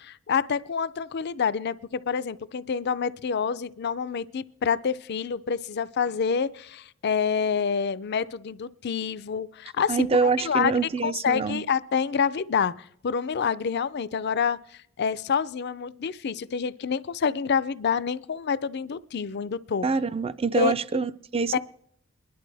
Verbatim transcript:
Até com a tranquilidade, né? Porque, por exemplo, quem tem endometriose, normalmente, para ter filho, precisa fazer é, método indutivo. Ah, Assim, então por eu um acho que não milagre, tinha isso, consegue não. até engravidar. Por um milagre, realmente. Agora, é, sozinho é muito difícil. Tem gente que nem consegue engravidar, nem com o método indutivo, indutor. Caramba, então eu acho que eu não tinha isso.